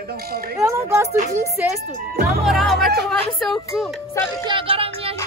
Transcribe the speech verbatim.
Eu não gosto de incesto. Na moral, vai tomar no seu cu. Sabe que agora a minha